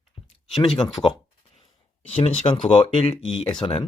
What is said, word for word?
쉬는 시간 국어 쉬는 시간 국어 일, 이에서는